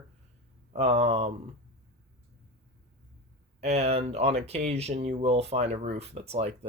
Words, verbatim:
Um, and on occasion you will find a roof that's like